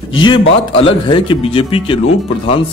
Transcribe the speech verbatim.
ये बात अलग है कि बीजेपी के लोग प्रधान